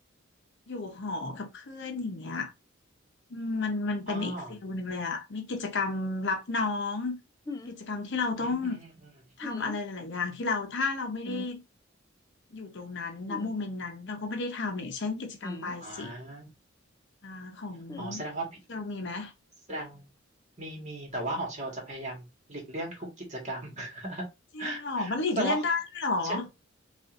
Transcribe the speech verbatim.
อยู่หอกับเพื่อน อย่างเงี้ย อืม มัน มันเปอ็นอีกฟีา ลหนึ่งเลยอะ มีกิจกรรมรับน้อง กิจกรรมที่เราต้องอือฮึ ทำอะไรหลาย ๆ อย่างที่เรา ถ้าเราไม่ได้ อืม อยู่ตรงนั้น ณ โมเมนต์นั้น เราก็ไม่ได้ทำ อย่างเช่น กิจกรรมบายสี อา อา ของ อ๋อ แสดงว่า พ เชลมีไหม? แสดง มี มี แต่ว่าของเชลจะพยายามหลีกเลี่ยงทุกกิจกรรม จริงเหรอ? มันหลีแกเลี่ยงบบว่า ได้ด้วยเหรอ? เชล